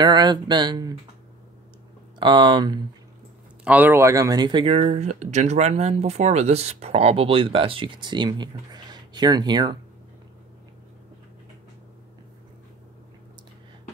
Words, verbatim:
There have been um, other LEGO minifigure gingerbread men before, but this is probably the best. You can see him here, here and here.